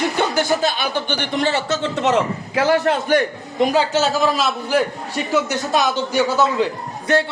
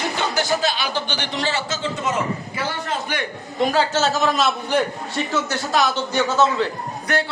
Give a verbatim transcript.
শিক্ষকদের সাথে আদব যদি তোমরা রক্ষা করতে পারো, ক্লাসে আসলে তোমরা একটা লেখাপড়া না বুঝলে শিক্ষকদের সাথে আদব দিয়ে কথা বলবে। যে